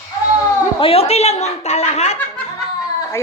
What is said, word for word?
Oy, okay lang mong talahat.